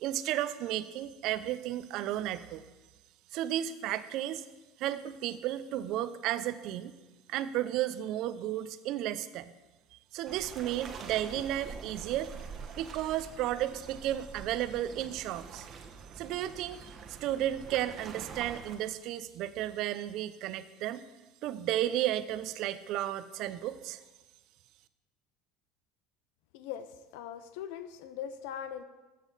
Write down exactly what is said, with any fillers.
instead of making everything alone at home. So these factories help people to work as a team and produce more goods in less time. So this made daily life easier because products became available in shops. So do you think student can understand industries better when we connect them to daily items like clothes and books? Yes, uh, students understand